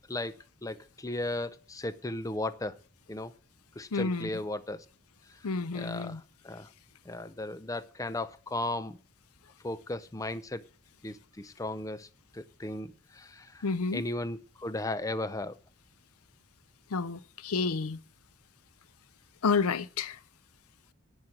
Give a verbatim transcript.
like like clear settled water, you know, crystal clear Hmm. waters. Yeah, Hmm. yeah, yeah. The, that kind of calm, focused mindset is the strongest thing Hmm. anyone could ha- ever have. Okay. All right.